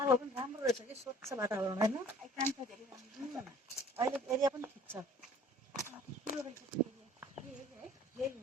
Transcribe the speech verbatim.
आगो पनि राम्रो रहेछ कि स्वच्छ वातावरण हैन एकान्त धेरै राम्रो अहिले एरिया पनि ठिक छ ठिलो रहेछ एरिया